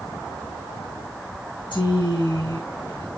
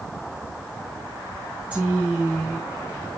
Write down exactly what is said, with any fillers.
de